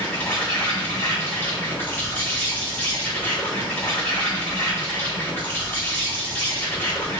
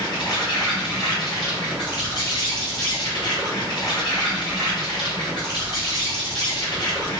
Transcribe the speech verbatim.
(no speech)